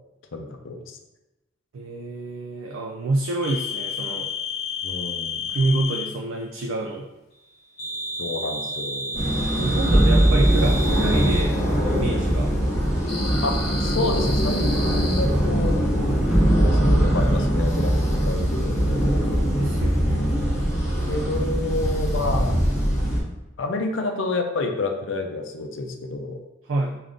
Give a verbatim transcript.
とにかく多いです。えー、あ、面白いですね。その、うん、国ごとにそんなに違うの。そうなんですよ。日本だとやっぱり学内でイメージが。あ、そうですね。ありますね。アメリカだとやっぱりブラックライブがすごい強いですけど、はい。